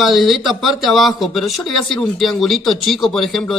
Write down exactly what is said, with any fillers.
desde esta parte abajo, pero yo le voy a hacer un triangulito chico, por ejemplo,